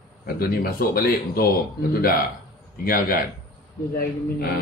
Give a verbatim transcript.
Lepas tu ni masuk balik untuk. Lepas tu dah tinggalkan. Tinggal minum.